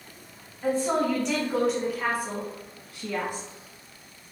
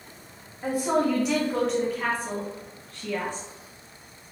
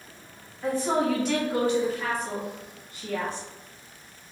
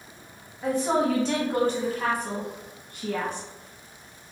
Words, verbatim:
"And so you did go to the castle?" she asked.